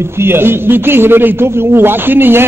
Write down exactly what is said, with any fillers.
Ibi tí ìhìnrere tó fi wù wá sí nìyẹn.